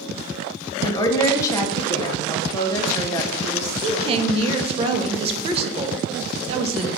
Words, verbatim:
An ordinary track began, and although there turned out to be a sea king near throwing his crucible. That was an